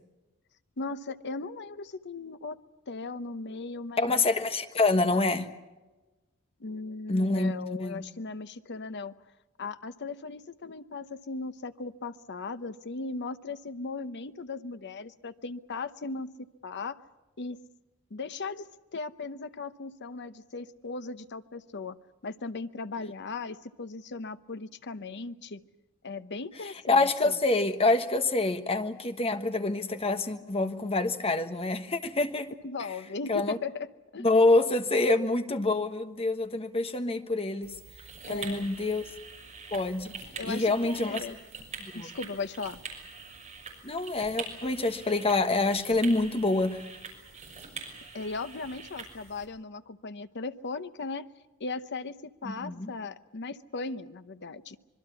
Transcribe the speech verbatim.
Nossa, eu não lembro se tem um hotel no meio, É uma série mas. mexicana, não é? Hum, Não lembro Não, eu também. acho que não é mexicana, não. A- as telefonistas também passam assim no século passado, assim, e mostra esse movimento das mulheres para tentar se emancipar e s- deixar de se ter apenas aquela função, né, de ser esposa de tal pessoa, mas também trabalhar e se posicionar politicamente. É bem Eu acho que eu interessante. sei, eu acho que eu sei. É um que tem a protagonista que ela se envolve com vários caras, não é? Envolve. Que ela não. Nossa, eu sei, é muito boa. Meu Deus, eu até me apaixonei por eles. Falei, meu Deus, pode. Eu E acho que realmente é uma série é. muito boa. Desculpa, pode falar. Não, é, realmente, eu acho, falei que ela, eu acho que ela é muito boa. E, obviamente, elas trabalham numa companhia telefônica, né? E a série se passa na Espanha, na verdade.